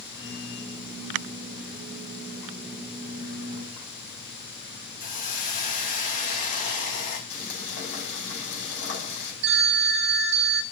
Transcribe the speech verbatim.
(no speech)